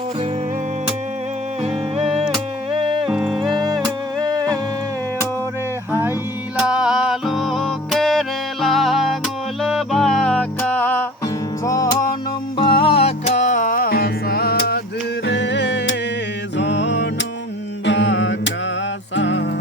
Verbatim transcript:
ওরে হাইলা লোকের লাঙল বাঁকা জনম বাঁকা সাদ রে জনম বাঁকা সাদ।